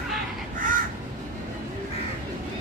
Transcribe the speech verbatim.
(no speech)